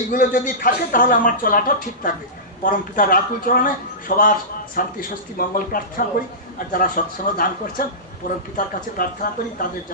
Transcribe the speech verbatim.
এইগুলো যদি থাকে তাহলে আমার চলাটা ঠিক থাকবে। পরম পিতার আকুল চরণে সবার শান্তি স্বস্তি মঙ্গল প্রার্থনা করি। আর যারা সৎসঙ্গ দান করছেন পরম পিতার কাছে প্রার্থনা করি তাদের